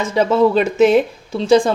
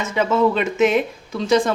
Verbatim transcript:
डबा उघडते तुमच्या